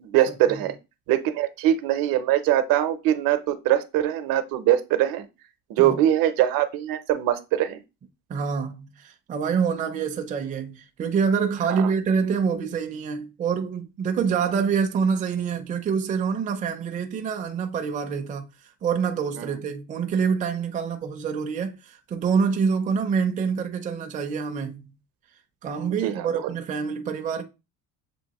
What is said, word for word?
व्यस्त रहें। लेकिन यह ठीक नहीं है, मैं चाहता हूँ कि न तो त्रस्त रहें न तो व्यस्त रहें, जो हम्म। भी है जहां भी है सब मस्त रहें। हाँ। अब भाई होना भी ऐसा चाहिए, क्योंकि अगर खाली हाँ। पेट रहते हैं वो भी सही नहीं है। और देखो ज्यादा भी व्यस्त होना सही नहीं है, क्योंकि उससे जो है ना ना फैमिली रहती ना ना परिवार रहता, और ना दोस्त हम्म। रहते, उनके लिए भी टाइम निकालना बहुत जरूरी है। तो दोनों चीजों को ना मेंटेन करके चलना चाहिए हमें, काम भी जी हाँ, और बहुत। अपने फैमिली परिवार।